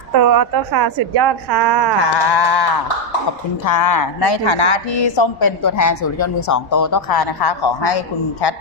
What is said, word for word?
ตัวออโต้ค่ะสุดยอดค่ะค่ะขอบคุณค่ะในฐานะที่ส้มเป็นตัวแทนศูนย์รถยนต์มือสองโตโต้คาร์นะคะขอให้คุณแคท